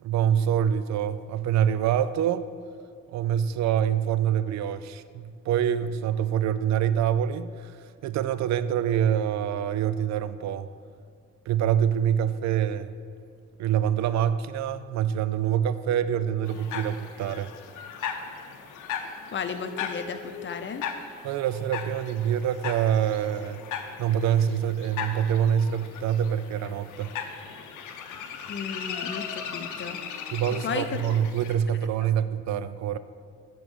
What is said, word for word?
Buon solito, appena arrivato ho messo in forno le brioche, poi sono andato fuori a ordinare i tavoli e tornato dentro a, ri- a riordinare un po'. Preparato i primi caffè lavando la macchina, macinando il nuovo caffè e riordinando le bottiglie da buttare. Quali bottiglie da buttare? Quella della sera prima di birra che non potevano essere, state- eh, non potevano essere buttate perché era notte. Mm, non ho capito. Di E base poi... sono co- due o tre scatoloni da buttare ancora.